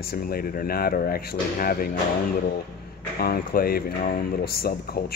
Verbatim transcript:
assimilated or not, or actually having our own little enclave and our own little subculture.